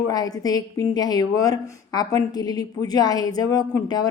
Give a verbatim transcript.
आहे, तिथे एक पिंडी आहे, वर आपण केलेली पूजा आहे, जवळ खुंट्यावर